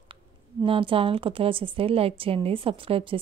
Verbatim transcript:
నా ఛానల్ కొత్తగా చూస్తే లైక్ చేయండి, సబ్స్క్రైబ్ చేయండి.